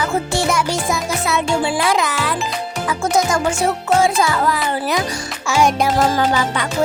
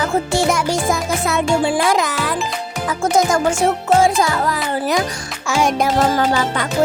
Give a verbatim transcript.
aku tidak bisa ke salju beneran, aku tetap bersyukur soalnya ada mama bapakku